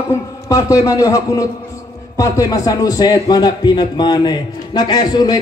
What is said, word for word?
Partoy man yung hakunot, partoy masanused, manapinat mane. Nag-asulit